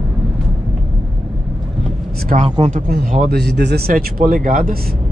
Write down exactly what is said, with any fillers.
Esse carro conta com rodas de dezessete polegadas.